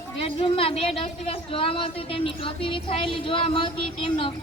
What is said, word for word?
બેડરૂમમાં બે ડસ્ટબોક્સ જોવા મળતું, તેમની ટોપી વિખાયેલી જોવા મળતી, તેમનો